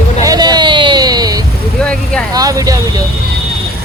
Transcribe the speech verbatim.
Video है कि क्या है? हाँ वीडियो वीडियो